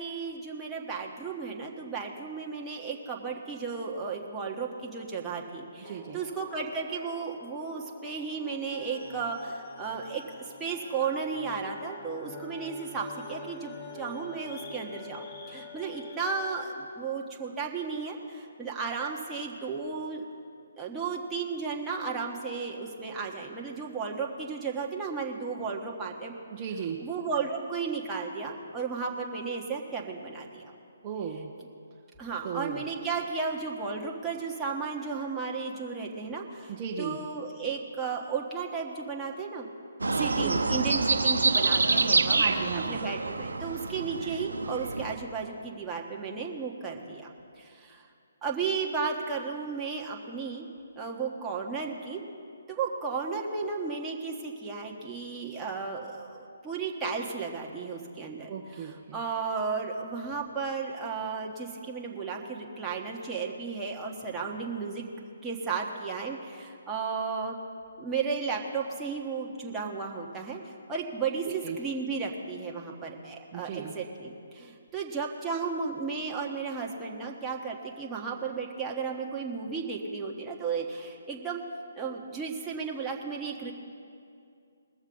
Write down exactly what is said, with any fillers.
कि जो मेरा बेडरूम है ना, तो बेडरूम में मैंने एक कबर्ड की जो अ, एक वॉलरोब की जो जगह थी, जी, जी। तो उसको कट करके वो वो उस पे ही मैंने एक अ, अ, एक स्पेस कॉर्नर ही आ रहा था, तो उसको मैंने इस हिसाब से किया कि जब चाहूँ मैं उसके अंदर जाऊँ। मतलब इतना वो छोटा भी नहीं है, मतलब आराम से दो अ, दो तीन जन ना आराम से उसमें आ जाएँ। मतलब जो वॉलरोब की जो जगह होती है ना, हमारे दो वॉलरोब आते हैं, जी, जी। वो वॉलरोब को ही निकाल दिया और वहाँ पर मैंने ऐसा केबिन बना दिया। ओह! हाँ, तो और मैंने क्या किया, जो वॉलरोब का जो सामान जो हमारे जो रहते हैं ना, जी, जी। तो एक अ, ओटला टाइप जो बनाते हैं ना, सीटिंग इंडियन सीटिंग जो बनाते हैं हम हाँ जी, हाँ अपने जी। बेडरूम में, तो उसके नीचे ही और उसके आजू-बाजू की दीवार पे मैंने वो कर दिया। अभी बात करूँ मैं अपनी अ, वो कॉर्नर की, तो वो कॉर्नर में ना मैंने कैसे किया है कि अ, पूरी टाइल्स लगा दी है उसके अंदर। Okay, okay. और वहाँ पर अ, जैसे कि मैंने बोला कि रिक्लाइनर चेयर भी है और सराउंडिंग म्यूज़िक के साथ किया है। अ, मेरे लैपटॉप से ही वो जुड़ा हुआ होता है और एक जी, बड़ी-सी जी। स्क्रीन भी रखती है वहाँ पर ए अ, जी। एग्ज़ैक्टली। तो जब चाहूँ म मैं और मेरे हस्बैंड ना क्या करते कि वहाँ पर बैठ के अगर हमें कोई मूवी देखनी होती है ना, तो ए एकदम अ, जिससे मैंने बोला कि मेरी एक